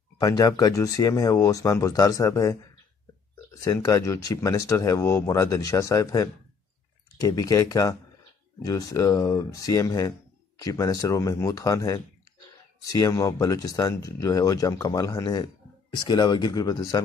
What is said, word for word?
पंजाब का जो सीएम है वो उस्मान बुज़दार साहब है। सिंध का जो चीफ मिनिस्टर है वो मुराद अली शाह साहब है। के बी के का जो सीएम है चीफ मिनिस्टर वो महमूद खान है। सीएम ऑफ बलूचिस्तान जो है वो जाम कमाल खान है। इसके अलावा गिलगित बल्तिस्तान